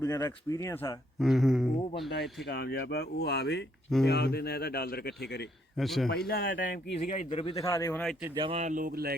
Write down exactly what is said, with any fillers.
ਕੁੜੀਆਂ ਦਾ ਐਕਸਪੀਰੀਅੰਸ ਆ ਉਹ ਬੰਦਾ ਇੱਥੇ ਕਾਮਯਾਬ ਆ ਉਹ ਆਵੇ ਤੇ ਆਪਦੇ ਨਾਲ ਇਹਦਾ ਡਾਲਰ ਇਕੱਠੇ ਕਰੇ। ਪਹਿਲਾਂ ਦਾ ਟਾਈਮ ਕੀ ਸੀਗਾ ਇੱਧਰ ਵੀ ਦਿਖਾ ਦੇ ਹੁਣ ਇੱਥੇ ਜਮਾਂ ਲੋਕ ਲੈ